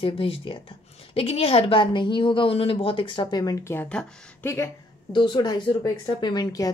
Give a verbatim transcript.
भेज दिया था, लेकिन ये हर बार नहीं होगा, उन्होंने बहुत एक्स्ट्रा पेमेंट किया था, ठीक है, दो सौ ढाई सौ रुपये एक्स्ट्रा पेमेंट किया